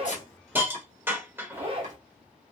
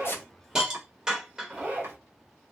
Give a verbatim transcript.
(no speech)